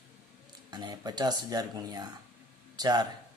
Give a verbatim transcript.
અને પચાસ હજાર ગુણ્યા ચાર